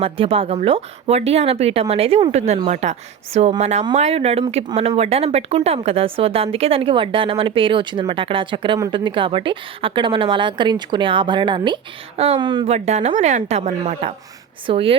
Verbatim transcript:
మధ్య భాగంలో వడ్డియాన పీఠం అనేది ఉంటుందన్నమాట. సో మన అమ్మాయిలు నడుముకి మనం వడ్డానం పెట్టుకుంటాం కదా, సో అందుకే దానికి వడ్డానం అని పేరు వచ్చిందనమాట. అక్కడ చక్రం ఉంటుంది కాబట్టి అక్కడ మనం అలంకరించుకునే ఆభరణాన్ని వడ్డానం అని అంటామన్నమాట. సో